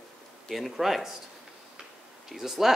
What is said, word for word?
in Christ. Jesus left.